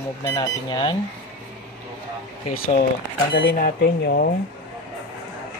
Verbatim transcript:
Move na natin yan. Okay, so tanggalin natin yung